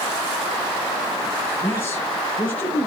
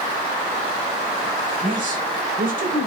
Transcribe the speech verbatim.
He's, he's